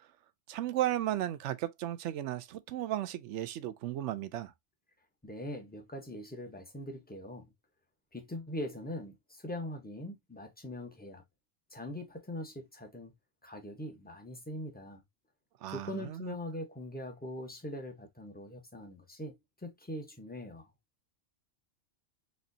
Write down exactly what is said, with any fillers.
참고할 만한 가격 정책이나 소통 방식 예시도 궁금합니다. 네, 몇 가지 예시를 말씀드릴게요. 비투비에서는 수량 확인, 맞춤형 계약, 장기 파트너십 차 등 가격이 많이 쓰입니다. 조건을 아, 투명하게 공개하고 신뢰를 바탕으로 협상하는 것이 특히 중요해요.